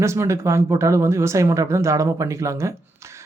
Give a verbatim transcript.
இன்வெஸ்ட்மெண்ட்டுக்கு வாங்கி போட்டாலும் வந்து விவசாயம் மட்டும் அப்படி தான் தாராளமாக பண்ணிக்கலாங்க.